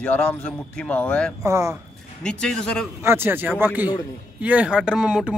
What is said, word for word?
आराम से मुट्ठी में आवे। हाँ नीचे ही तो सर। अच्छा अच्छा बाकी ये हार्डर में मोटी